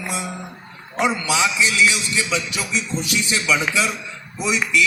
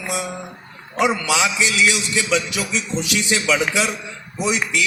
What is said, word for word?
और माँ के लिए उसके बच्चों की खुशी से बढ़कर कोई